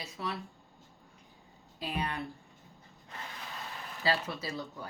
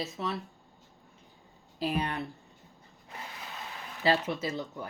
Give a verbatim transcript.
this one, and that's what they look like.